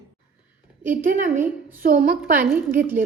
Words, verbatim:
इथे ना मी सोमक पाणी घेतले.